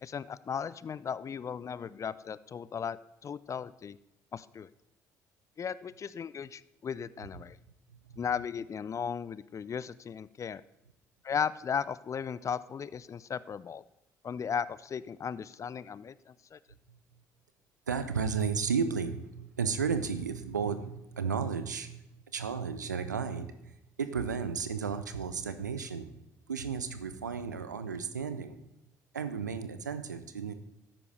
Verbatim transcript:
It's an acknowledgement that we will never grasp the total, totality of truth. Yet we choose to engage with it anyway, to navigate it along with curiosity and care. Perhaps the act of living thoughtfully is inseparable from the act of seeking understanding amidst uncertainty. That resonates deeply. Uncertainty is both a knowledge, a challenge, and a guide. It prevents intellectual stagnation, pushing us to refine our understanding and remain attentive to new